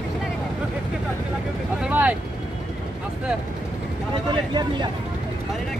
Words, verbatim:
ভাই আস্তে